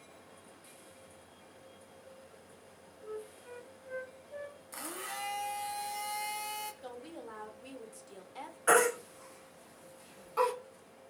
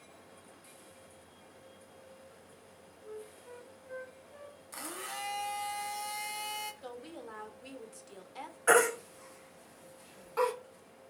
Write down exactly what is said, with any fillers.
So we allowed, we would steal everything.